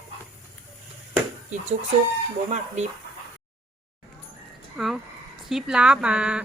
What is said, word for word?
กินซุกๆบ่มักดิบเอาคลิปลับมา